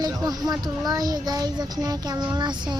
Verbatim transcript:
আসসালামু আলাইকুম রহমতুল্লাহি গাইস, আপনারা কেমন আছেন?